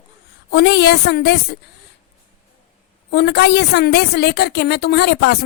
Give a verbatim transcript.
उन्हें यह संदेश उनका ये संदेश लेकर के मैं तुम्हारे पास